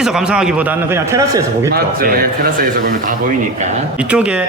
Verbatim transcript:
에서 감상하기보다는 그냥 테라스에서 보겠죠. 맞죠. 예. 테라스에서 보면 다 보이니까. 이쪽에